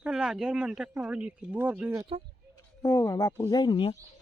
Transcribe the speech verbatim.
પેલા જર્મન ટેકનોલોજીથી બોર ગયો હતો. ઓ બાપુ જાય ને